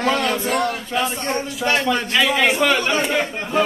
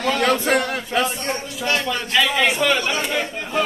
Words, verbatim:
Hey, hey, look, let me